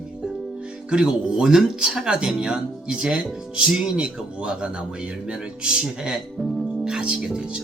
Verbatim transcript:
그리고 오름차가 되면 이제 주인이 그 무화과 나무의 열매를 취해 가지게 되죠.